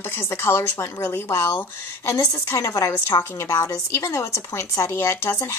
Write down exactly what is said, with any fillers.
because the colors went really well. And this is kind of what I was talking about, is even though it's a poinsettia, it doesn't